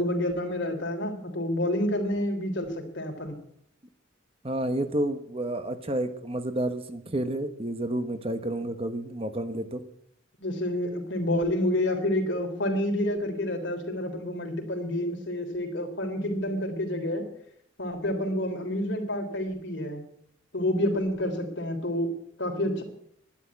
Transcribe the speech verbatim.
वगैरह में रहता है ना, तो बॉलिंग करने भी चल सकते हैं अपन। हाँ, ये तो अ, अच्छा एक मज़ेदार खेल है। ये ज़रूर मैं ट्राई करूँगा कभी मौका मिले तो। जैसे अपनी बॉलिंग हो गई, या फिर एक फन एरिया करके रहता है, उसके अंदर अपन को मल्टीपल गेम्स से, जैसे एक फन किंगडम करके जगह है, वहाँ पे अपन को अम्यूजमेंट पार्क टाइप ही है, तो वो भी अपन कर सकते हैं, तो काफी अच्छा